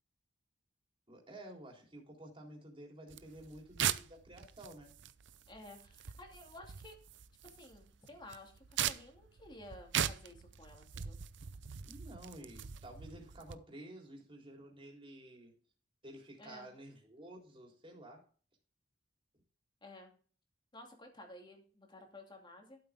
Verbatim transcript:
É, eu acho que o comportamento dele vai depender muito de, da criação, né? É, eu acho que, tipo assim, sei lá, acho que o cachorrinho não queria fazer isso com ela, entendeu? Não, e talvez ele ficava preso, isso gerou nele ele ficar é. nervoso, sei lá. É. Nossa, coitada, aí botaram pra eutanásia.